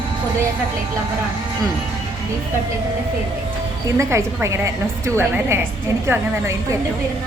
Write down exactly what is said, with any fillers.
പൊതുവെ cutlet ലവറാണ്. Beef കട്ട്ലേറ്റിന്റെ favourite. ഇന്ന് കഴിച്ചപ്പോൾ ഭയങ്കര നൊസ്റ്റു ആണ് അല്ലേ? എനിക്കും അങ്ങനെ തന്നെ. എനിക്ക്